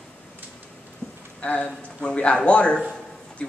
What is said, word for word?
And when we add water, the